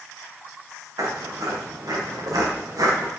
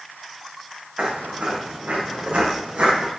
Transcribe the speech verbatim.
(no speech)